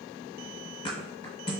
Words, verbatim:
(no speech)